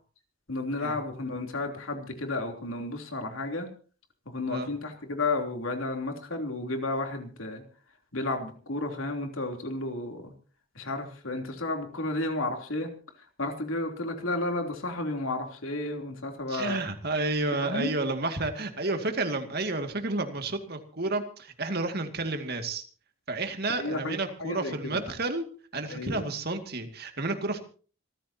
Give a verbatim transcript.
كنا بنلعب وكنا بنساعد حد كده او كنا بنبص على حاجة، وكنا واقفين اه. تحت كده وبعيد عن المدخل، وجه بقى واحد آه، بيلعب بالكورة، فاهم؟ وانت بتقول له مش عارف انت بتلعب بالكورة ليه، ما اعرفش ايه. رحت جاي قلت لك لا لا لا ده صاحبي وما اعرفش ايه، ومن ساعتها بقى ايوه ايوه، فاهم. لما احنا، ايوه فاكر لما، ايوه انا فاكر لما شطنا الكوره، احنا رحنا نكلم ناس، فاحنا هي رمينا حاجة حاجة الكوره في زي كده. المدخل، انا فاكرها ايوه بالسنتي، رمينا الكوره